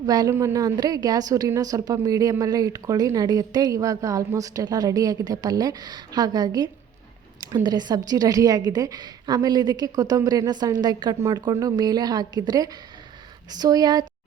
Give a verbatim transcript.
ವ್ಯಾಲ್ಯೂಮನ್ನು ಅಂದರೆ ಗ್ಯಾಸ್ ಉರಿನ ಸ್ವಲ್ಪ ಮೀಡಿಯಮಲ್ಲೇ ಇಟ್ಕೊಳ್ಳಿ ನಡೆಯುತ್ತೆ. ಇವಾಗ ಆಲ್ಮೋಸ್ಟ್ ಎಲ್ಲ ರೆಡಿಯಾಗಿದೆ ಪಲ್ಯ, ಹಾಗಾಗಿ ಅಂದರೆ ಸಬ್ಜಿ ರೆಡಿಯಾಗಿದೆ. ಆಮೇಲೆ ಇದಕ್ಕೆ ಕೊತ್ತಂಬರಿಯನ್ನು ಸಣ್ಣದಾಗಿ ಕಟ್ ಮಾಡಿಕೊಂಡು ಮೇಲೆ ಹಾಕಿದರೆ ಸೋಯಾ